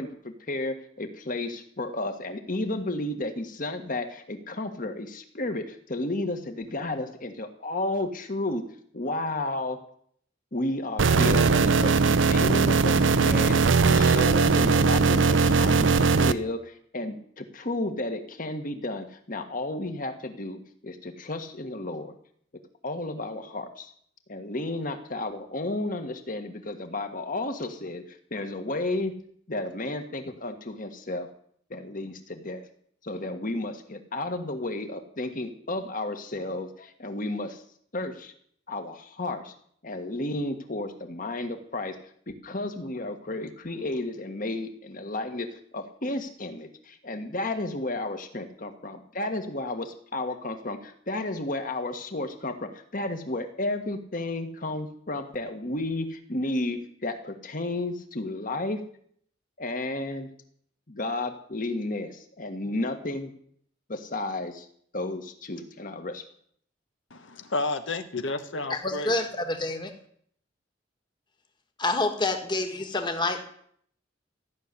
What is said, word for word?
to prepare a place for us, and even believe that he sent back a comforter, a spirit to lead us and to guide us into all truth while we are here, and to prove that it can be done. Now, all we have to do is to trust in the Lord with all of our hearts and lean not to our own understanding, because the Bible also said there's a way that a man thinketh unto himself that leads to death. So that we must get out of the way of thinking of ourselves, and we must search our hearts and lean towards the mind of Christ, because we are cre- created and made in the likeness of his image. And that is where our strength comes from. That is where our power comes from. That is where our source comes from. That is where everything comes from that we need, that pertains to life and godliness, and nothing besides those two. And I'll rest. Uh, thank you. That sounds That was great. good, Brother David. I hope that gave you some enlightenment.